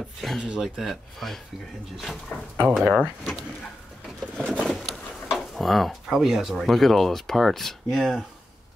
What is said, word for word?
Hinges like that, five finger hinges. Oh, they are? Wow. Probably has the right. Look at all those parts. Yeah.